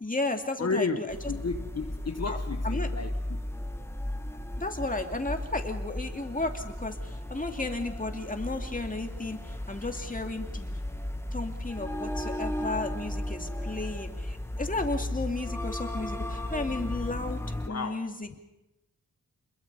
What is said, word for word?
Yes, that's For what I do. real, I just it, it, it works with I'm me. not. Like, That's what I and I feel like it, wo- it, it works because I'm not hearing anybody. I'm not hearing anything. I'm just hearing the thumping of whatsoever music is playing. It's not even slow music or soft music. No, I mean loud wow. music.